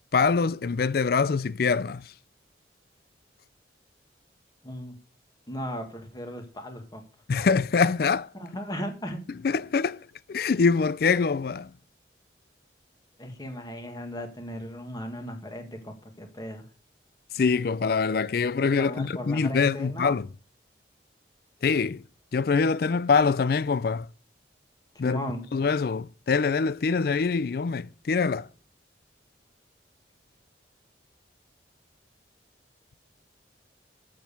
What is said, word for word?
Palos en vez de brazos y piernas. Mm, no, prefiero los palos, compa. ¿Y por qué, compa? Es que imagínate andar a tener un mano en la frente, compa, qué pedo. Sí, compa, la verdad que yo prefiero Por la, tener por la mil veces frente, un no. palo. Sí, yo prefiero tener palos también, compa. Simón, Vergonzoso eso. Dele, dele, tírese ahí y hombre, tírala.